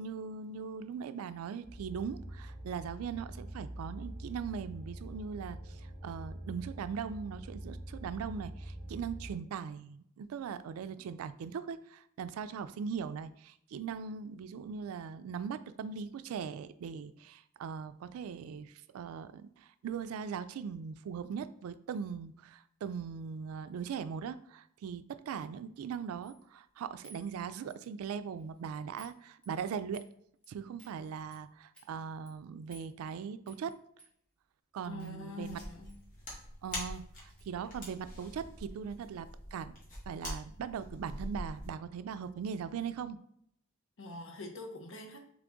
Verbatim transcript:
Như như lúc nãy bà nói thì đúng là giáo viên họ sẽ phải có những kỹ năng mềm, ví dụ như là ờ, đứng trước đám đông, nói chuyện giữa- trước đám đông này, kỹ năng truyền tải, tức là ở đây là truyền tải kiến thức ấy, làm sao cho học sinh hiểu này, kỹ năng ví dụ như là nắm bắt được tâm lý của trẻ để ờ, có thể ờ, đưa ra giáo trình phù hợp nhất với từng từng ờ, đứa trẻ một á. Thì tất cả những kỹ năng đó họ sẽ đánh giá dựa trên cái level mà bà đã bà đã rèn luyện, chứ không phải là ờ, về cái tố chất. Còn về mặt À, ờ, thì đó, còn về mặt tố chất thì tôi nói thật là cả phải là bắt đầu từ bản thân bà bà có thấy bà hợp với nghề giáo viên hay không? ờ, thì tôi cũng đang thắc